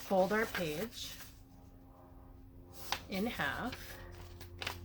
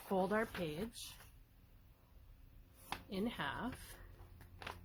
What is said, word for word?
fold our page in half.